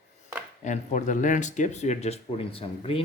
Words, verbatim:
And for the landscapes, we are just putting some green.